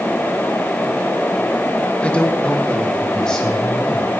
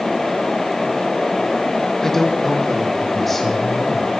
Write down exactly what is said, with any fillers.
I don't know what it would be, so